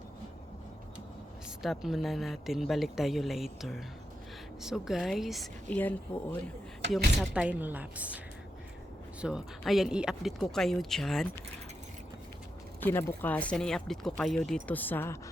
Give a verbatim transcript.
Stop muna natin. Balik tayo later. So guys, yan po yung sa time lapse. So, ayan, i-update ko kayo dyan. Kinabukasan, i-update ko kayo dito sa